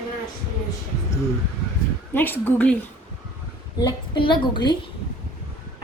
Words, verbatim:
next googly leg స్పిన్లో googly